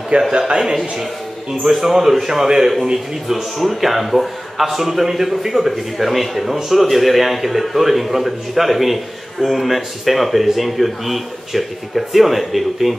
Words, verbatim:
ai medici. In questo modo riusciamo ad avere un utilizzo sul campo assolutamente proficuo, perché vi permette non solo di avere anche il lettore di impronta digitale, quindi un sistema per esempio di certificazione dell'utente